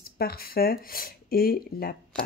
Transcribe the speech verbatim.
Parfait. Et la